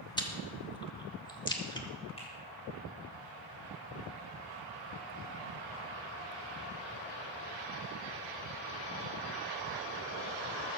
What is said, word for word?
(no speech)